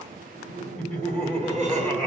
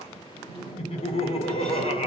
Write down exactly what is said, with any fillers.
(no speech)